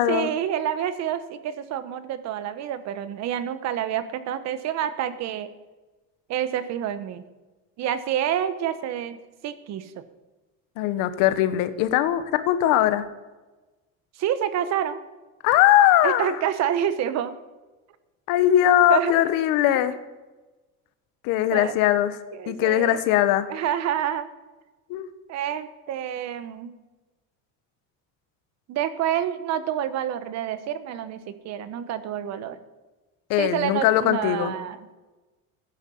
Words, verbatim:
Sí, él había sido así, que ese es su amor de toda la vida, pero ella nunca le había prestado atención hasta que él se fijó en mí. Y así ella se, sí quiso. Ay, no, qué horrible. ¿Y están, están juntos ahora? Sí, se casaron. ¡Ah! Están casadísimos. ¡Ay, Dios! ¡Qué horrible! ¡Qué Pero, desgraciados! Y qué sí. desgraciada. Este, después él no tuvo el valor de decírmelo ni siquiera, nunca tuvo el valor. Sí se Él le nunca habló notó, contigo.